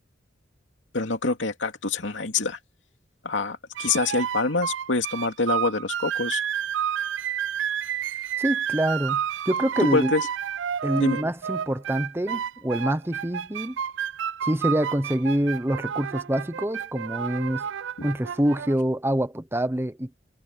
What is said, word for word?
Pero no creo que haya cactus en una isla. Ah, quizás si hay palmas, puedes tomarte el agua de los cocos. Sí, claro. Yo creo que ¿Tú cuál el, crees? el Dime. más importante o el más difícil sí sería conseguir los recursos básicos como es un refugio, agua potable y